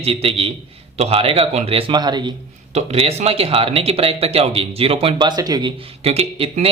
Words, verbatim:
जीतेगी तो हारेगा कौन, रेशमा हारेगी। तो रेशमा के हारने की प्रायिकता क्या होगी, जीरो पॉइंट बासठ होगी, क्योंकि इतने